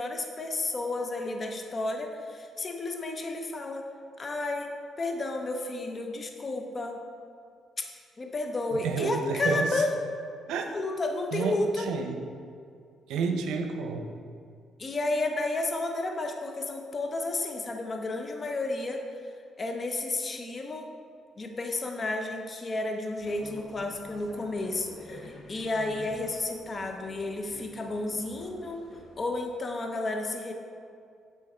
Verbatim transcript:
melhores pessoas ali da história, simplesmente ele fala: ai, perdão, meu filho, desculpa, me perdoe. Meu e acaba. Luta, não tem luta. Que ridículo. E aí daí é só ladeira abaixo, porque são todas assim, sabe? Uma grande maioria é nesse estilo de personagem que era de um jeito no clássico e no começo. E aí é ressuscitado e ele fica bonzinho, ou então a galera se